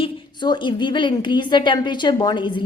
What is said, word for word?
So if we will increase the temperature, bond easily